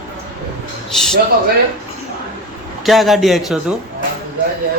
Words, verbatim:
ક્યાં ગાડી હાંકશો તું?